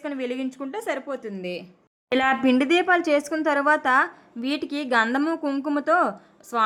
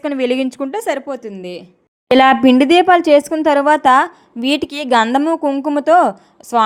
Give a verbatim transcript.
వెలిగించుకుంటే సరిపోతుంది. ఇలా పిండి దీపాలు చేసుకున్న తర్వాత వీటికి గంధము కుంకుమతో స్వా